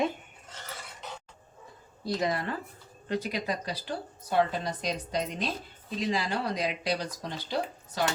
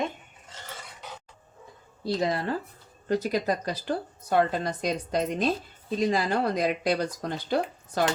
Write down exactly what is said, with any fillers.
ಈಗ ನಾನು ರುಚಿಗೆ ತಕ್ಕಷ್ಟು ಸಾಲ್ಟನ್ನು ಸೇರಿಸ್ತಾ ಇದ್ದೀನಿ. ಇಲ್ಲಿ ನಾನು ಒಂದು ಎರಡು ಟೇಬಲ್ ಸ್ಪೂನ್ ಅಷ್ಟು ಸಾಲ್ಟ್